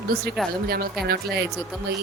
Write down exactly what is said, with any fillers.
दुसरीकडे आलो, म्हणजे आम्हाला कॅनॉटला यायचं होतं. मग